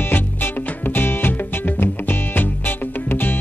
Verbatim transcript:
(no speech)